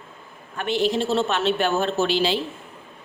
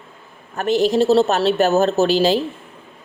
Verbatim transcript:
আমি এখানে কোনো পানি ব্যবহার করি নাই।